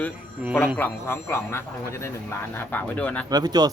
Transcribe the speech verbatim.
คนละกล่องสองกล่องนะลุงก็จะได้หนึ่งล้านนะครับฝากไว้ด้วยนะแล้วพี่โจ